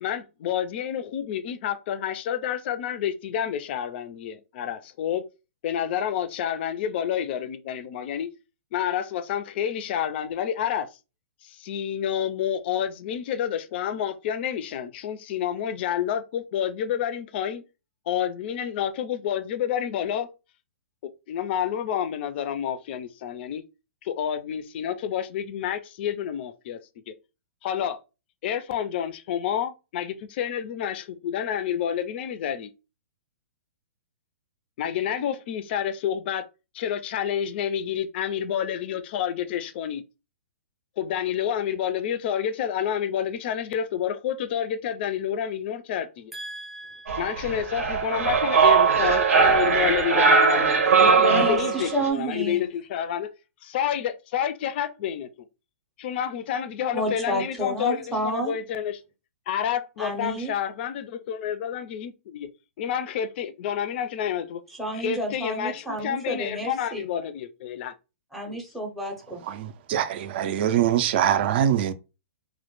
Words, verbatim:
من بازی اینو خوب می این هفتاد هشتاد درصد من رسیدم به شهروندی عرض. خب به نظرم آد شهروندی بالایی داره میزنی رو ما، یعنی من عرض واسم خیلی شهرونده، ولی عرض سینامو آزمین که داداش با هم مافیا نمیشن، چون سینامو جلاد گفت بازیو ببریم پایین، آزمین ناتو گفت بازیو ببریم بالا. خب اینا معلومه با هم به نظرم مافیا نیستن، یعنی تو آزمین سینا تو باش بگی مکس یه دونه مافیاست دیگه. حالا عرفان جان شما مگه تو ترنت رو مشکوک بودن امیر بالغی نمیزدی؟ مگه نگفتی سر صحبت چرا چالش نمیگیرید امیر بالغی رو تارگتش کنید؟ خب دنیلو امیر بالغی رو تارگت کرد، الان امیر بالغی چالش گرفت دوباره خودت رو تارگت کرد، دنیلو رو هم ایگنور کرد دیگه. من چون احساس میکنم نکنه عرفان امیر بالغی بزنن، اگه بینتون شهرونده ساید ساید که هست بینتون، چون من هوتن رو دیگه حالا فعلا نمیتونم تارگتش کنم با اینترنش. عرض واسم شهروند، دکتر مرزادم که هیچ دیگه، یعنی من خبته دانمینم که نمیاد تو خبته مشکوکم بین عرفان امیر بالغی فعلا. امیر صحبت کن. این دریوری ها رو یعنی شهروندی